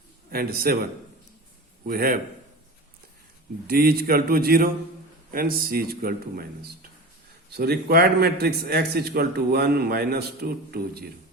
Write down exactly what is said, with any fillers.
and seven. We have D is equal to zero and C is equal to minus two. So required matrix X is equal to one, minus two, two, zero.